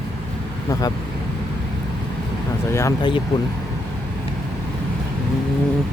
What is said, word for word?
นะครับสยามไทยญี่ปุ่น